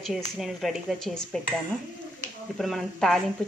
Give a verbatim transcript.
చేసి నేను రెడీగా చేసి పెట్టాను. ఇప్పుడు మనం తాలింపు